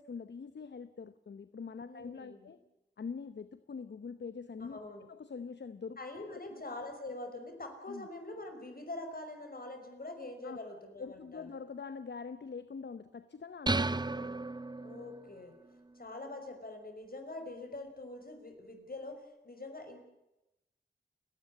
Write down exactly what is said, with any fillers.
ఉండదు. Easy help దొరుకుతుంది. ఇప్పుడు మన టైంలో హ్మ్. అయితే అన్నీ వెతుక్కొని గూగుల్ పేజెస్ అవును. అన్నిటికి ఒక సొల్యూషన్ టైం దొరుకుతుంది. అనేది చాలా సేవ్ అవుతుంది. తక్కువ హ్మ్. సమయంలో మనం వివిధ రకాలైన నాలెడ్జ్‌ని కూడా గెయిన్ ఆ! దొరుకుద్దో చేయగలుగుతున్నామంటారు. దొరకదో అన్న గ్యారంటీ లేకుండా ఉండదు. ఖచ్చితంగా అందుతుంది. ఓకే. చాలా బా చెప్పారండి. నిజంగా డిజిటల్ టూల్స్ వి విద్యలో నిజంగా